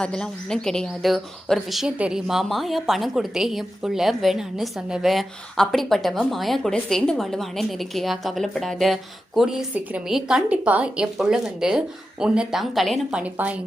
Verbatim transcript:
அதெல்லாம் ஒன்றும் கிடையாது. ஒரு விஷயம் தெரியுமா, மாயா பணம் கொடுத்தே என் புள்ள வேணான்னு சொன்னவன். அப்படிப்பட்டவன் மாயா கூட சேர்ந்து வாழுவானே நினைக்கியா? கவலைப்படாத, கூடிய சீக்கிரமே கண்டிப்பாக என் புள்ள வந்து உன்னை தான் கல்யாணம் பண்ணிப்பான்.